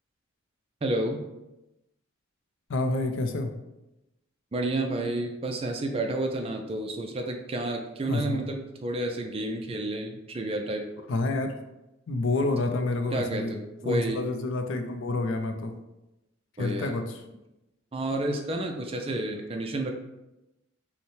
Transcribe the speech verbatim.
Hello. हाँ भाई, कैसे हो? बढ़िया भाई, बस ऐसे ही बैठा हुआ था ना, तो सोच रहा था क्या क्यों ना अच्छा। मतलब थोड़े ऐसे गेम खेल लें, ट्रिविया टाइप। हाँ यार, बोर हो रहा था मेरे को क्या वैसे भी। कहते हो? फोन वही चलाते चलाते एकदम बोर हो गया मैं तो। वही खेलते हैं यार। कुछ। हाँ, और इसका ना कुछ ऐसे कंडीशन रख